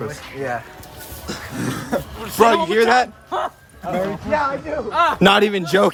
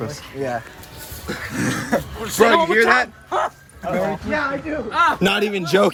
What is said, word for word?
Yeah. Bro, you hear that? Yeah, I do. Not even joking.